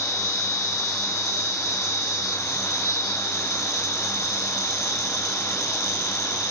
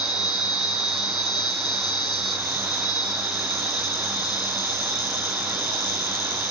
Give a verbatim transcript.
(no speech)